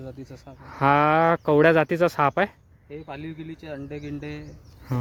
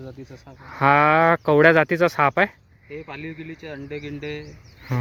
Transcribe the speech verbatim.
जातीचा साप हा कवड्या जातीचा साप आहे. हे पाली बिलीचे अंडे गिंडे